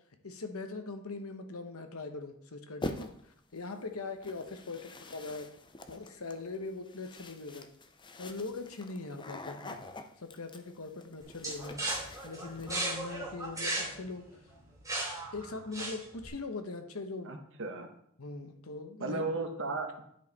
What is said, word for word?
इससे बेहतर कंपनी में मतलब मैं ट्राई करूँ स्विच करने का। यहाँ पे क्या है कि ऑफिस पॉलिटिक्स कर रहा है और सैलरी भी उतने अच्छे नहीं मिल रहे और लोग अच्छे नहीं हैं यहाँ पर। सब कहते हैं कि कॉर्पोरेट में अच्छे लोग हैं, लेकिन मेरा मानना है कि मतलब अच्छे लोग एक साथ मतलब कुछ ही लोग होते हैं अच्छे जो अच्छा तो मतलब वो